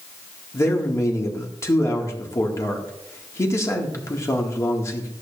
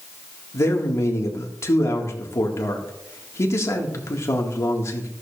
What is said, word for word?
There remaining about two hours before dark, he decided to push on as long as he could